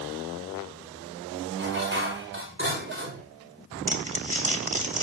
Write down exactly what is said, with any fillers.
(no speech)